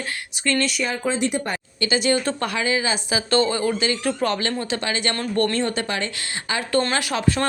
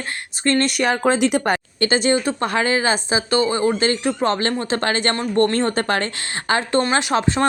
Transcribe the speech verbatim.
স্ক্রিনে শেয়ার করে দিতে পারি। এটা যেহেতু পাহাড়ের রাস্তা তো ওদের একটু প্রবলেম হতে পারে, যেমন বমি হতে পারে। আর তোমরা সবসময়